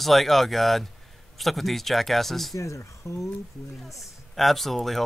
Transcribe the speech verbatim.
It's like, oh god, we're stuck with these jackasses. These guys are hopeless. Absolutely hopeless.